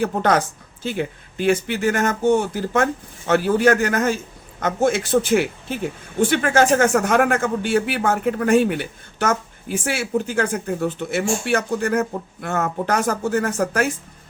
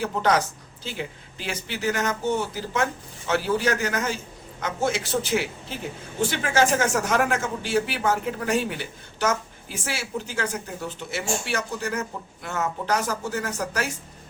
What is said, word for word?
Potash, ठीक है। TSP देना है आपको तिरपन और यूरिया देना है आपको एक सौ छह, ठीक है। उसी प्रकार से अगर साधारण आपको डीएपी मार्केट में नहीं मिले तो आप इसे पूर्ति कर सकते हैं दोस्तों। एमओपी आपको देना है, पोटास आपको देना है सत्ताईस